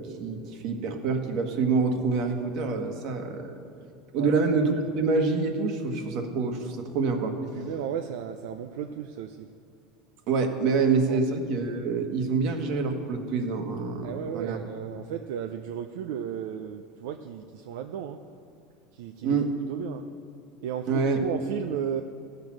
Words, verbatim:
qui, qui fait hyper peur, qui veut absolument retrouver Harry Potter, euh, ça, euh, Ouais. au-delà même de tout l'aspect magie et tout, je trouve, je trouve ça trop, je trouve ça trop bien, quoi. Et même en vrai, c'est un, c'est un bon plot twist, ça aussi. Ouais, mais, ouais, mais c'est c'est vrai qu'ils ont bien géré leur plot twist dans, Ah ouais, dans ouais, Harry Potter. euh, en fait, euh, avec du recul, euh, tu vois qu'ils qu'ils sont là-dedans, hein, qui, qui le font plutôt Hmm. bien, hein. Et en, fi- du coup, en film, euh,